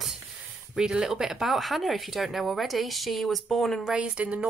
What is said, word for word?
read a little bit about Hannah if you don't know already. She was born and raised in the